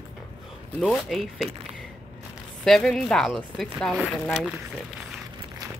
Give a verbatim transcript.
nor a fake. seven dollars, six dollars and ninety cents.